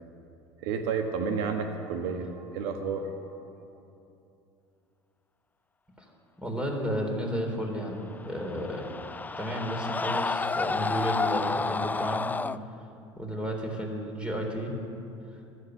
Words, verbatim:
ايه طيب طمني عنك في الكلية، ايه الأخبار؟ والله الدنيا زي الفل يعني آه، تمام. لسه مخلص مديول الترم بتاعنا ودلوقتي في الجي اي تي.